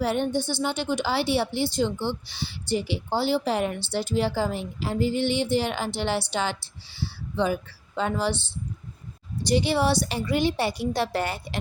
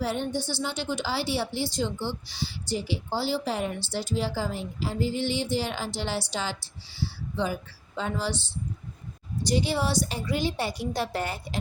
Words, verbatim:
Parent, this is not a good idea. Please, Jungkook. J K, call your parents that we are coming and we will leave there until I start work. One was J K was angrily packing the bag and